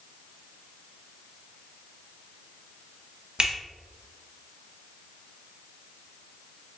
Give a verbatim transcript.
(no speech)